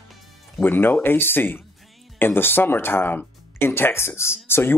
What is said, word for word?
with no A C in the summertime in Texas. So you